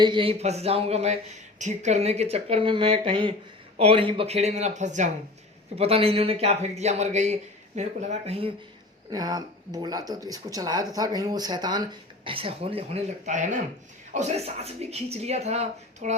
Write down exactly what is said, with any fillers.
यहीं फंस जाऊंगा मैं, ठीक करने के चक्कर में मैं कहीं और ही बखेड़े में ना फंस जाऊं कि पता नहीं इन्होंने क्या फेंक दिया, मर गई। मेरे को लगा कहीं आ, बोला तो, तो इसको चलाया तो था, कहीं वो शैतान ऐसे होने होने लगता है ना। और उसने सांस भी खींच लिया था थोड़ा।